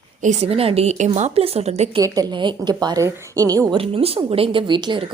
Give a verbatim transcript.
ஏய் சிவனாண்டி, என் மாப்பிள்ளை சொல்கிறத கேட்டல, இங்கே பாரு, இனி ஒரு நிமிஷம் கூட இங்கே வீட்டில் இருக்க